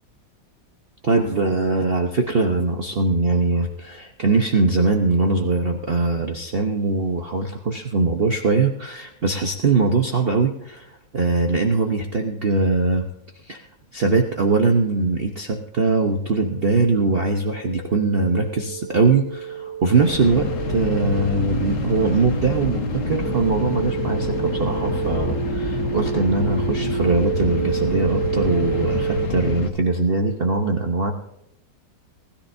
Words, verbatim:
طيب آه، على فكرة أنا أصلا يعني كان نفسي من زمان من وأنا صغير أبقى رسام، وحاولت أخش في الموضوع شوية، بس حسيت إن الموضوع صعب أوي. آه، لأن هو بيحتاج آه، ثبات أولا، إيد ثابتة وطولة بال، وعايز واحد يكون مركز أوي، وفي نفس الوقت آه، هو مبدع ومبتكر. فالموضوع ما جاش معايا سكة بصراحة، فقلت إن أنا أخش في الرياضات الجسدية أكتر، وأخدت الرياضات الجسدية دي كنوع من أنواع